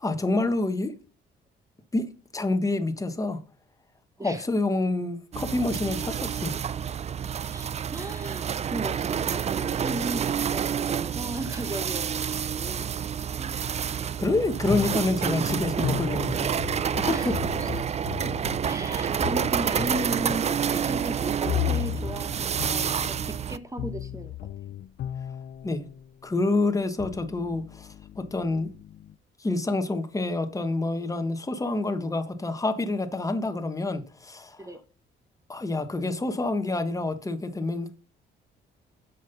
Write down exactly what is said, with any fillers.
아, 정말로 이 미, 장비에 미쳐서 업소용 커피 머신을 샀었지. 그러, 그러니까는 제가 집에서 먹으려고. 깊게 파고 드시는 것 같아요. 네, 그래서 저도 어떤 일상 속에 어떤 뭐 이런 소소한 걸 누가 어떤 합의를 갖다가 한다 그러면, 네. 아, 야, 그게 소소한 게 아니라 어떻게 되면